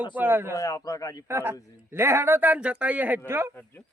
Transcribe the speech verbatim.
આપડા કાજી લે હેડો તાન જતાઈએ હેડજો